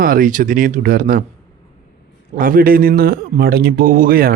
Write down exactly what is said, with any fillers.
അറിയിച്ചതിനെ തുടർന്ന് അവിടെ നിന്ന് മടങ്ങിപ്പോവുകയാണ്